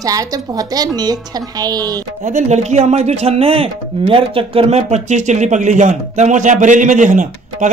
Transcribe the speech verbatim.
चार तो बहुत है, नेक छन है। अरे लड़की अम्मा इधर छन्ने मेरे चक्कर में पच्चीस चिल्ली पगली जान तब वो चाहे बरेली में देखना।